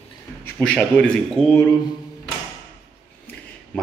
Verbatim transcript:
os puxadores em couro,